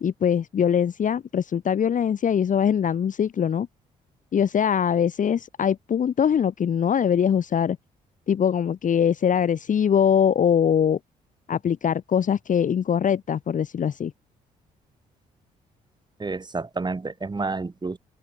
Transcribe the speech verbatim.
y pues violencia resulta violencia y eso va generando un ciclo, ¿no? Y o sea, a veces hay puntos en los que no deberías usar, tipo como que ser agresivo o aplicar cosas que incorrectas, por decirlo así. Exactamente. Es más, incluso